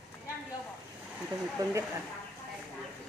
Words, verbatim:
มันจะมีเบิ้งเด็กอ่ะ